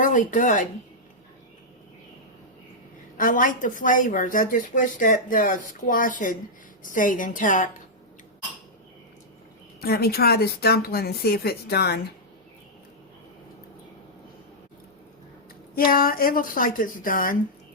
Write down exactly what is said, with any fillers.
Really good. I like the flavors. I just wish that the squash had stayed intact. Let me try this dumpling and see if it's done. Yeah, it looks like it's done.